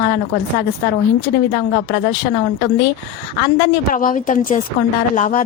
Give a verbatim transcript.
కొనసాగిస్తారు. ఊహించిన విధంగా ప్రదర్శన ఉంటుంది. అందరినీ ప్రభావితం చేసుకుంటారు. లావా